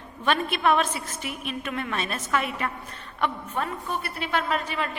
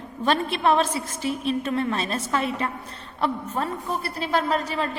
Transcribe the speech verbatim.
One की power sixty into में minus का ईटा। अब वन को कितनी बार मर्जी